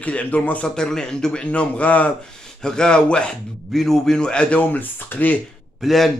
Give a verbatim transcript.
اللي عنده المساطير اللي عنده بانهم غا غا واحد بينو وبينو عداوه ملصق ليه بلان